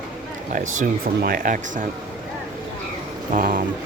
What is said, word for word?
I assume from my accent. Um,